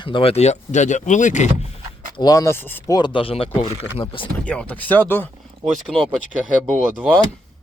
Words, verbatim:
Давайте я, дядя великий. Ланос Sport, навіть на ковриках написано. Я отак сяду. Ось кнопочка Г Б О два.